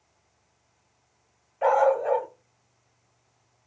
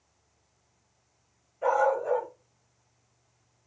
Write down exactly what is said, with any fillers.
(no speech)